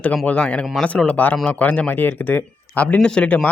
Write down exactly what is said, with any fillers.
கற்றுக்கும் போது தான் எனக்கு மனசில் உள்ள பாரம்லாம் குறைஞ்ச மாதிரியே இருக்குது அப்படின்னு சொல்லிட்டு